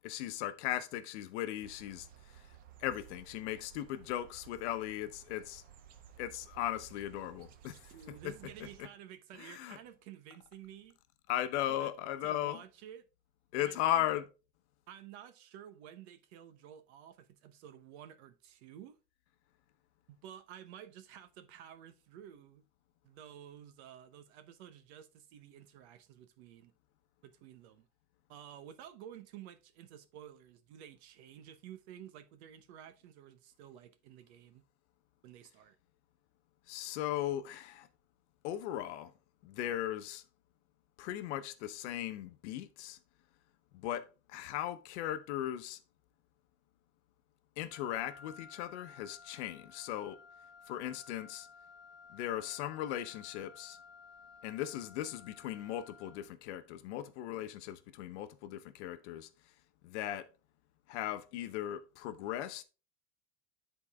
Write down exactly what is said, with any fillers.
she's sarcastic, she's witty, she's everything. She makes stupid jokes with Ellie. It's it's it's honestly adorable. This is getting me kind of excited. You're kind of convincing me. I know, I know. Watch it. It's I'm, hard. I'm not sure when they kill Joel off, if it's episode one or two, but I might just have to power through those uh, those episodes just to see the interactions between between them. Uh, without going too much into spoilers, do they change a few things like with their interactions, or is it still like in the game when they start? So overall, there's pretty much the same beats, but how characters interact with each other has changed. So for instance, there are some relationships, and this is this is between multiple different characters, multiple relationships between multiple different characters that have either progressed